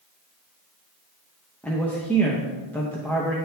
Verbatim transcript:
And it was here that the barber